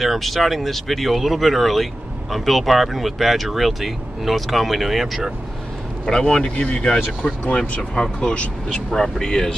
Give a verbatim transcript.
There, I'm starting this video a little bit early. I'm Bill Barbin with Badger Realty in North Conway, New Hampshire. But I wanted to give you guys a quick glimpse of how close this property is.